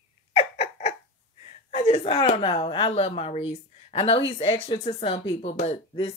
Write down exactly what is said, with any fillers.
I just, I don't know. I love Maurice. I know he's extra to some people, but this